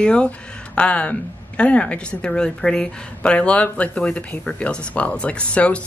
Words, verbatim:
you. Um, I don't know, I just think they're really pretty, but I love like the way the paper feels as well. It's like so